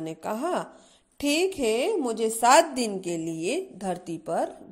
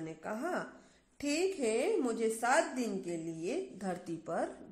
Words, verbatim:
ने कहा, ठीक है, मुझे सात दिन के लिए धरती पर